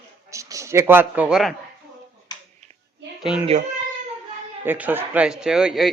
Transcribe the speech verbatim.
એક વાત કહું કરે ને કઈ ગયો એક સબસ્ક્રાઇબ છે. ઓય ઓય